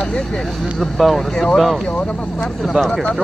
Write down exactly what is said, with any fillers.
This is the bone. This is the bone. It's the bone.